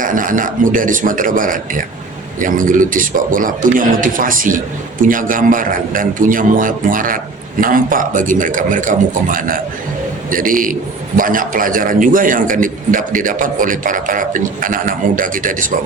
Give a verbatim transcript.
anak-anak muda di Sumatera Barat ya, yang menggeluti sepak bola punya motivasi, punya gambaran dan punya muarat nampak bagi mereka mereka mau kemana. Jadi banyak pelajaran juga yang akan didapat oleh para para anak-anak muda kita di sepak